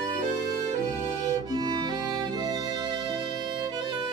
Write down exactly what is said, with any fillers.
(no speech)